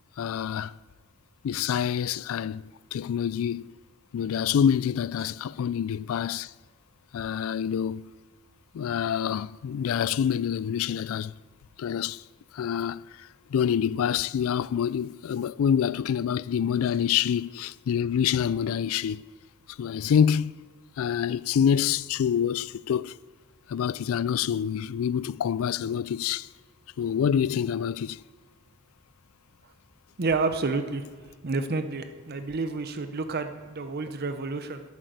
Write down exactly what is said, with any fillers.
uh, the science and technology. You know, there are so many things that has happened in the past. Uh, you know, uh, there are so many revolution that has that has uh, done in the past. We have modern, uh, but when we are talking about the modern history, the revolution and modern history. So I think uh, it needs to us to talk about it, and also we should be able to converse about it. So what do you think about it? Yeah, absolutely. Definitely. I believe we should look at the world revolution